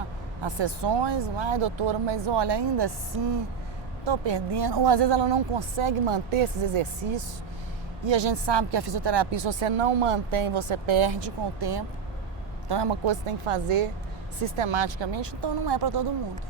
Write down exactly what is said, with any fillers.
as sessões, ai doutora, mas olha, ainda assim estou perdendo, ou às vezes ela não consegue manter esses exercícios, e a gente sabe que a fisioterapia, se você não mantém, você perde com o tempo, então é uma coisa que você tem que fazer sistematicamente, então não é para todo mundo.